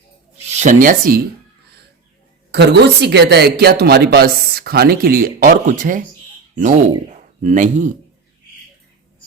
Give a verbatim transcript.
सन्यासी खरगोश से कहता है, क्या तुम्हारे पास खाने के लिए और कुछ है? नो, नहीं।